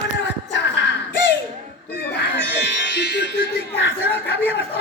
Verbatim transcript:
তুই